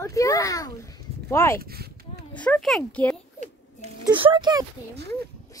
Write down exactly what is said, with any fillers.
Down. Why? The shark can't get. The shark can't.